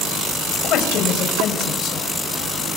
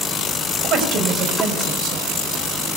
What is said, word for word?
Question is offensive, sir.